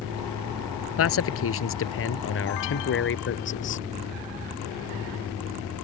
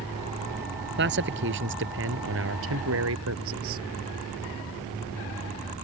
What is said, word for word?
Classifications depend on our temporary purposes.